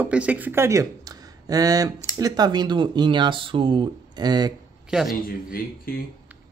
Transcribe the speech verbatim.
eu pensei que ficaria. É, ele tá vindo em aço... É, que é aço? Sandvik